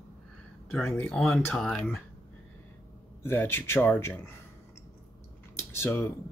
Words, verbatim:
during the on time that you're charging. So